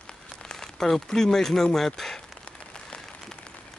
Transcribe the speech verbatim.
paraplu meegenomen heb.